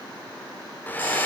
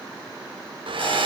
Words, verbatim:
(no speech)